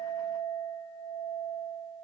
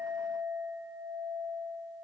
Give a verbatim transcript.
(no speech)